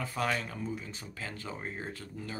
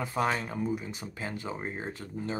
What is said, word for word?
Modifying, I'm moving some pens over here to nerve.